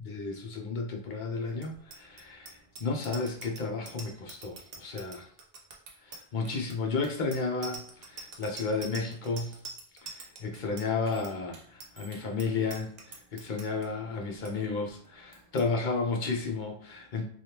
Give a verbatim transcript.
de su segunda temporada del año. No sabes qué trabajo me costó, o sea, muchísimo. Yo extrañaba la Ciudad de México, extrañaba a mi familia, extrañaba a mis amigos, trabajaba muchísimo.